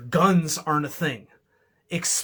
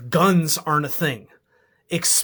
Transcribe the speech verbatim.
guns aren't a thing.